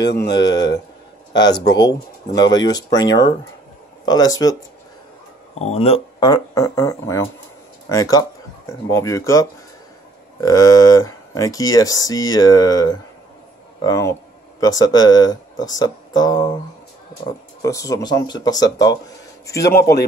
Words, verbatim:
Euh, Hasbro, le merveilleux Springer. Par la suite, on a un, un, un, voyons, un cop, un bon vieux cop, euh, un K F C euh, en percep euh, perceptor, ça, ça me semble que c'est perceptor. Excusez-moi pour les